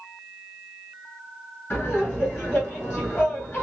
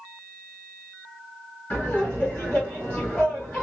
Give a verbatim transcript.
Effettivamente con